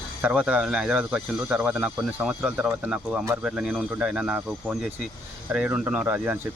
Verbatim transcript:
తర్వాత హైదరాబాద్కి వచ్చిండు. తర్వాత నాకు కొన్ని సంవత్సరాల తర్వాత నాకు అంబర్పేటలో నేను ఉంటుండే ఆయన నాకు ఫోన్ చేసి అరే ఏడు ఉంటున్నావు రాజు అని చెప్పి